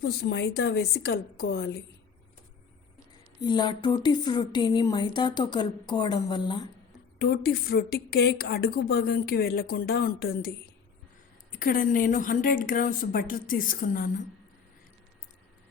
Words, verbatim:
Spoons మైదా వేసి కలుపుకోవాలి. ఇలా టూటీ ఫ్రూటీని మైదాతో కలుపుకోవడం వల్ల టూటీ ఫ్రూటీ కేక్ అడుగు భాగంకి వెళ్ళకుండా ఉంటుంది. ఇక్కడ నేను హండ్రెడ్ గ్రామ్స్ బటర్ తీసుకున్నాను.